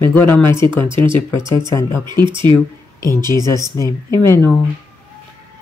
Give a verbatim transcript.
May God Almighty continue to protect and uplift you in Jesus' name. Amen.